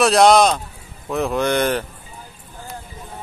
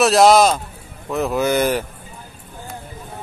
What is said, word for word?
तो जा होए होए।